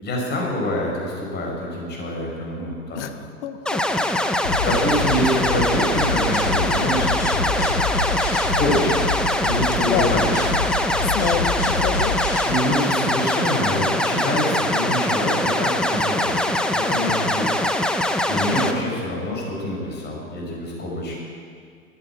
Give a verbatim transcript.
Я сам, бывает, выступаю таким человеком, ну, там Допустим, есть такая группа, которая там, знаешь, коучинг, если ты Да. выбираешь и нужно совершенно читается, потому что бывает так, например, там какой-то текст, и мне вообще всё равно, что ты написал. Я тебе скобочки